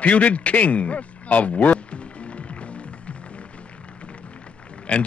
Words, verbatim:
Feuded king of world.